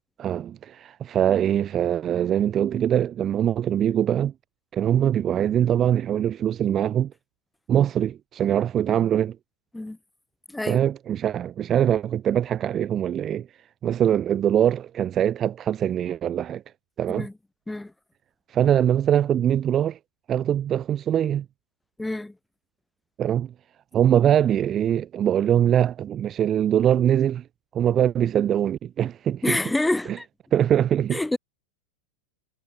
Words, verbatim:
اه. فايه فزي ما انت قلت كده، لما هما كانوا بيجوا بقى، كان هما بيبقوا عايزين طبعا يحولوا الفلوس اللي معاهم مصري عشان يعرفوا يتعاملوا هنا. مم. ايوه. فمش عارف مش عارف انا كنت بضحك عليهم ولا ايه. مثلا الدولار كان ساعتها بخمسة جنيه ولا حاجة، تمام. مم. مم. فانا لما مثلا اخد مية دولار هاخده ب خمسمية، مم. تمام. هما بقى بي ايه بقول لهم لا مش الدولار نزل، هما بقى بيصدقوني.